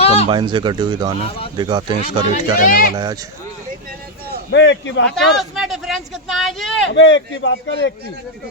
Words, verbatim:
Combine से कटी हुई धान है, दिखाते हैं इसका रेट क्या रहने वाला है आज। एक की बात कर, उसमें डिफरेंस कितना है जी? अबे एक की बात कर, एक की